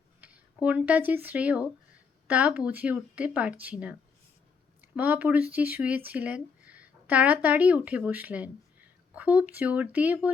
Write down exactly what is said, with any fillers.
কোনটা যে শ্রেয় তা বুঝে উঠতে পারছি না। মহাপুরুষজি শুয়েছিলেন, তাড়াতাড়ি উঠে বসলেন। খুব জোর দিয়ে